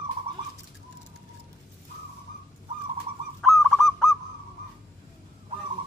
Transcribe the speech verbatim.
(no speech)